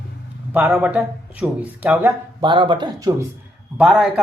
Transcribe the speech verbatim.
बारह बटा चौबीस, क्या हो गया बारह बटा चौबीस, बारह